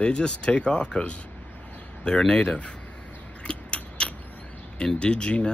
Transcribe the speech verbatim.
They just take off because they're native. Indigenous.